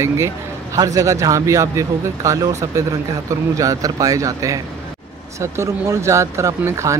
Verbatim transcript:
देंगे। हर जगह जहाँ भी आप देखोगे काले और सफ़ेद रंग के शतुरमुर्ग ज़्यादातर पाए जाते हैं। शतुरमुर्ग ज़्यादातर अपने खाने